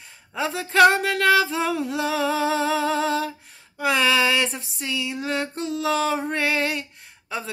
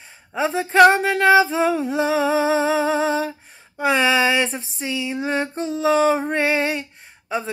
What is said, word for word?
of the coming of the Lord. My eyes have seen the glory